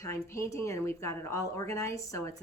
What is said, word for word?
time painting, and we've got it all organized, so it's